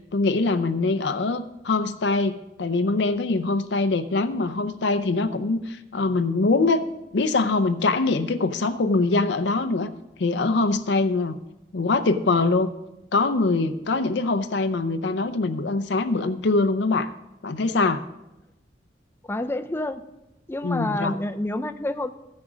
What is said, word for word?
tôi nghĩ là mình nên ở homestay, tại vì Măng Đen có nhiều homestay đẹp lắm, mà homestay thì nó cũng uh, mình muốn á, biết sao không, mình trải nghiệm cái cuộc sống của người dân ở đó nữa, thì ở homestay là quá tuyệt vời luôn. Có người có những cái homestay mà người ta nấu cho mình bữa ăn sáng, bữa ăn trưa luôn đó bạn. Bạn thấy sao? Quá dễ thương. Nhưng mà ừ, nếu mà thuê hôm